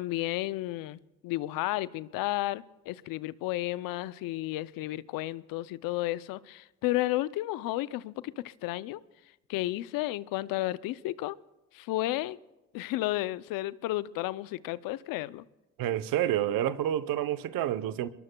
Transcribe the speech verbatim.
También dibujar y pintar, escribir poemas y escribir cuentos y todo eso. Pero el último hobby que fue un poquito extraño que hice en cuanto a lo artístico fue lo de ser productora musical, ¿puedes creerlo? En serio, eras productora musical en tu tiempo,